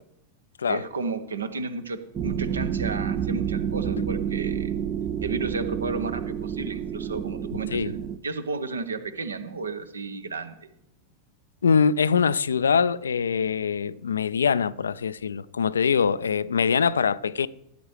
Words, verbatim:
Es Claro. como que no tiene mucho, mucho chance a hacer muchas cosas porque el virus se va a propagar lo más rápido posible, incluso como tú comentas, Sí. yo supongo que es una ciudad pequeña, ¿no? O es así grande. Mm, Es una ciudad eh, mediana, por así decirlo. Como te digo, eh, mediana para pequeña.